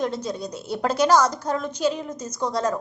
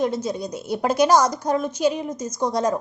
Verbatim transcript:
చేయడం జరిగింది. ఇప్పటికైనా అధికారులు చర్యలు తీసుకోగలరు.